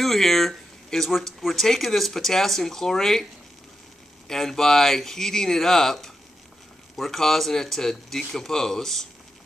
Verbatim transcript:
Here is we're, we're taking this potassium chlorate, and by heating it up we're causing it to decompose.